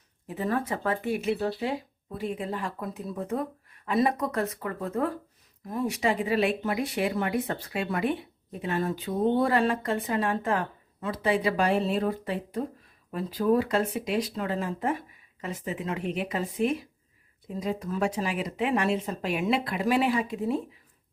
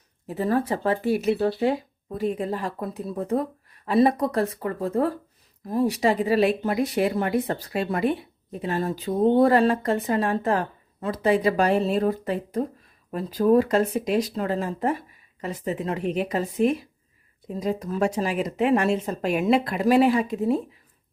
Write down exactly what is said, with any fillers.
ಇದನ್ನು ಚಪಾತಿ, ಇಡ್ಲಿ, ದೋಸೆ, ಪೂರಿಗೆಲ್ಲ ಹಾಕ್ಕೊಂಡು ತಿನ್ಬೋದು. ಅನ್ನಕ್ಕೂ ಕಲಿಸ್ಕೊಳ್ಬೋದು. ಇಷ್ಟ ಆಗಿದ್ರೆ ಲೈಕ್ ಮಾಡಿ, ಶೇರ್ ಮಾಡಿ, ಸಬ್ಸ್ಕ್ರೈಬ್ ಮಾಡಿ. ಈಗ ನಾನು ಒಂಚೂರು ಅನ್ನಕ್ಕೆ ಕಲಿಸೋಣ ಅಂತ ನೋಡ್ತಾ ಇದ್ದರೆ ಬಾಯಲ್ಲಿ ನೀರು ಉರ್ತಾ ಇತ್ತು. ಒಂಚೂರು ಕಲಸಿ ಟೇಸ್ಟ್ ನೋಡೋಣ ಅಂತ ಕಲಿಸ್ತಾ ಇದ್ದೀನಿ. ನೋಡಿ, ಹೀಗೆ ಕಲಸಿ ತಿಂದರೆ ತುಂಬ ಚೆನ್ನಾಗಿರುತ್ತೆ. ನಾನಿಲ್ಲಿ ಸ್ವಲ್ಪ ಎಣ್ಣೆ ಕಡಿಮೆನೇ ಹಾಕಿದ್ದೀನಿ.